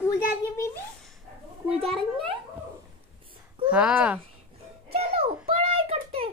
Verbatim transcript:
School जा रही है बेबी? स्कूल जा रही है? हाँ। चलो पढ़ाई करते हैं।